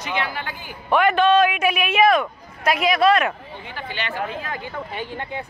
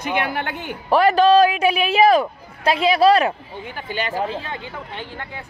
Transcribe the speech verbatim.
लगी ओए दो ईंट ले आइयो तकिए और ये तो फ्लैश भैया ये तो उठाएगी ना कैसे